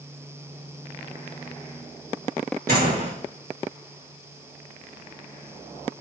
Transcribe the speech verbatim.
(no speech)